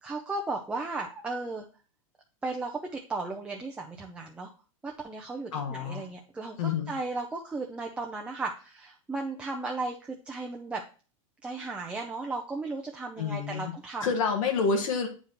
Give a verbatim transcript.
เขาก็บอกว่า เออ เป็น เราก็ไปติดต่อโรงเรียนที่สามีทำงานเนาะว่า ตอนเนี้ยเขาอยู่อ๋อ ที่ไหน อะไรเงี้ย เราก็ อือฮึ ใจเราก็คือ ในตอนนั้นน่ะค่ะ มันทำอะไร คือใจมันแบบใจหายอะเนาะ เราก็ไม่รู้จะทำอืยังไง แต่เราม ต้องทคือเราำ ไม่รู้ชื่อ